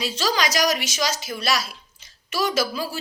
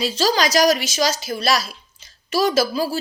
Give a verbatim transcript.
आणि जो माझ्यावर विश्वास ठेवला आहे तो डगमगू